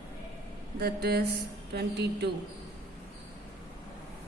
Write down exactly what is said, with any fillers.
that is twenty-two.